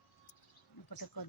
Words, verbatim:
এপাশে